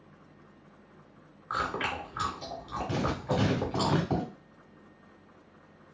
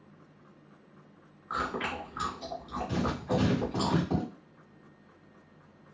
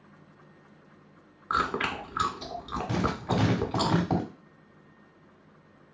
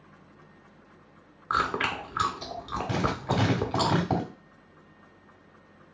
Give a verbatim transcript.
(no speech)